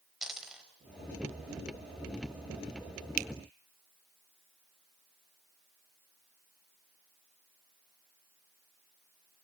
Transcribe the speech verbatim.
(no speech)